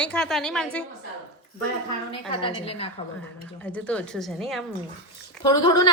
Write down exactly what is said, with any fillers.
નહીં ખાતા નહીં માનસી બધા ખાણું નહીં ખાતા એટલે ના ખબર હજુ તો ઓછું છે નહીં આમ થોડું થોડું